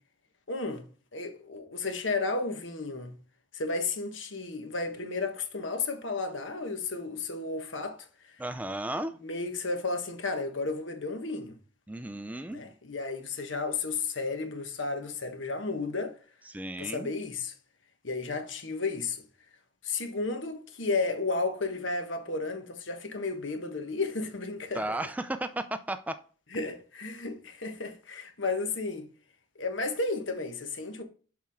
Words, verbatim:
Um, e- você cheirar o vinho, você vai sentir, vai primeiro acostumar o seu paladar e o seu, o seu olfato. Aham. Meio que você vai falar assim, cara, agora eu vou beber um vinho, Uhum. né? E aí você já, o seu cérebro, essa área do cérebro já muda pra saber Sim. isso. E aí já ativa isso. Segundo, que é o álcool ele vai evaporando, então você já fica meio bêbado ali, tô brincando. Tá. Mas assim, é, mas tem também, você sente o